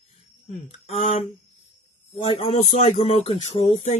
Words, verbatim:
Hmm. Um, like, almost like remote control thing.